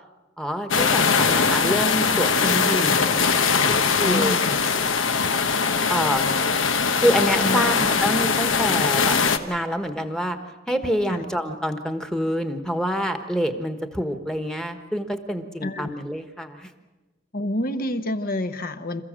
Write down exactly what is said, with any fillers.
อ๋อ ที่สำคัญนะคะ เรื่องตั๋วเครื่องบิน ก็คือ เอ่อ คืออันเนี้ยทราบมาตั้ง ตั้งแต่แบบนานแล้วเหมือนกันว่า ให้พยายามจองตอนกลางคืน เพราะว่าเรตมันจะถูก ไรเงี้ย ซึ่งก็เป็นจริงตามนั้นเลยค่ะ โอ๊ย ดีจังเลยค่ะ วัน